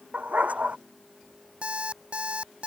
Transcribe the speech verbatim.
(no speech)